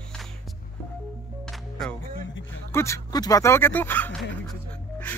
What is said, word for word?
कुछ कुछ बताओगे तुम?